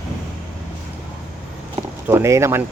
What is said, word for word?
ส่วนนี้น้ำมัน